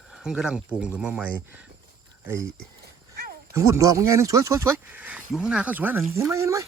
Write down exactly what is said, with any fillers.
มันก็ดังปรุงขึ้นมาใหม่ไอ้หุ่นดอกมันไงนึงสวยสวยสวยอยู่ข้างหน้าก็สวยน่ะเห็นไหมเห็นไหม